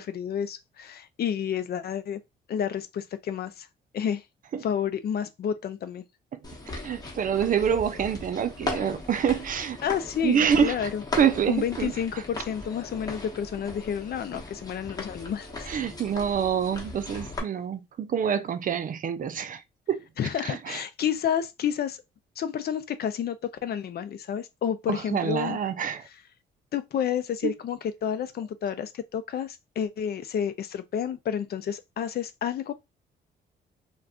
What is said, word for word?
preferido eso. Y es la, la respuesta que más, eh, favori- más votan también. Pero de seguro hubo gente, ¿no? Que... Ah, sí, claro. Un veinticinco por ciento más o menos de personas dijeron, no, no, que se mueran los animales. No, entonces, no. ¿Cómo voy a confiar en la gente así? Quizás, quizás son personas que casi no tocan animales, ¿sabes? O, por Ojalá. ejemplo, tú puedes decir como que todas las computadoras que tocas eh, se estropean, pero entonces haces algo